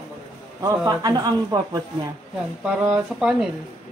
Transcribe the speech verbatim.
Oh, pa ano ang purpose niya? Yan, para sa panel.